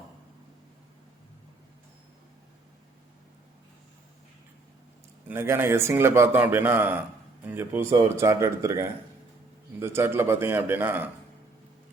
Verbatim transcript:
இன்றைக்கான கெஸ்ஸிங்கில் பார்த்தோம் அப்படின்னா இங்கே புதுசாக ஒரு சார்ட் எடுத்திருக்கேன். இந்த சார்ட்டில் பார்த்தீங்க அப்படின்னா